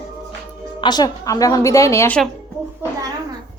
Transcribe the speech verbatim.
আসো আমরা এখন বিদায় নিই, আসো।